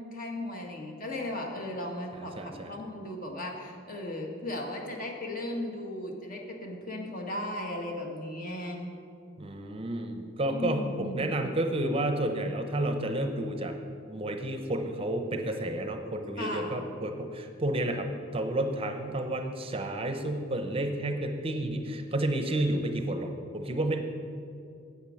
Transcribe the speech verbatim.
ค่ายมวย อะไรอย่างงี้ ก็เลยแบบ เออ ลองมาสอบถามใช่ ข้อมูๆ ลดูแบบว่า เอ่อ เผื่อว่าจะได้ไปเริ่มดู จะได้ไปเป็นเพื่อนเขาได้ อะไรแบบนี้ไง อืม ก็ ก็อืม ผมแนะนำ ก็คือว่าส่วนใหญ่แล้วถ้าเราจะเริ่มดูจากมวยที่คนเขาเป็นกระแสอะเนาะ คนดูค่เยอะ ๆ ก็ะ มวยพวก พวกนี้แหละครับ เสารถถัง ตะวันฉาย ซุปเปอร์เล็ก Haggerty นี่ เขาจะมีชื่ออยู่ไม่กี่คนหรอก ผมคิดว่าไม่